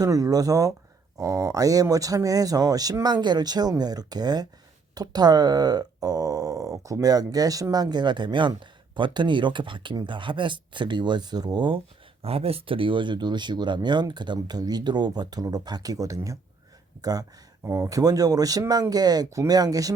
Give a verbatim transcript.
를 눌러서 어, 아이엠오 참여해서 십만 개를 채우면 이렇게 토탈 어, 구매한 게 십만 개가 되면 버튼이 이렇게 바뀝니다. 하베스트 리워즈로 하베스트 리워즈 누르시고 나면 그 다음부터 위드로우 버튼으로 바뀌거든요. 그러니까 어, 기본적으로 십만 개 구매한 게